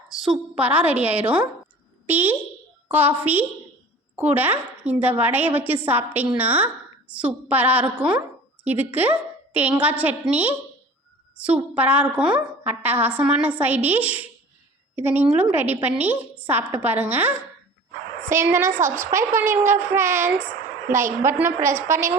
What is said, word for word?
சூப்பராக ரெடி ஆயிரும். Tea coffee கூட இந்த வடையை வச்சு சாப்பிட்டிங்கன்னா சூப்பராக இருக்கும். இதுக்கு தேங்காய் சட்னி சூப்பராக இருக்கும். அட்டகாசமான சைட் டிஷ். இதை நீங்களும் ரெடி பண்ணி சாப்பிட்டு பாருங்கள். சேர்ந்தனா சப்ஸ்கிரைப் பண்ணிடுங்க ஃப்ரெண்ட்ஸ். லைக் பட்டனை ப்ரெஸ் பண்ணிடுங்க.